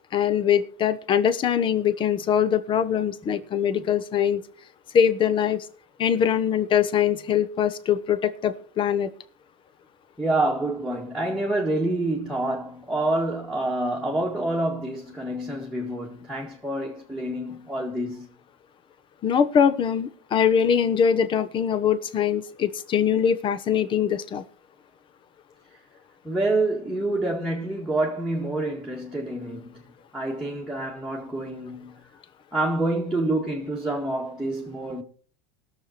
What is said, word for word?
And with that understanding, we can solve the problems like uh, medical science, save the lives, environmental science help us to protect the planet. Yeah, good point. I never really thought all uh, about all of these connections before. Thanks for explaining all this. No problem. I really enjoy the talking about science. It's genuinely fascinating the stuff. Well, you definitely got me more interested in it. I think I'm not going I'm going to look into some of this more.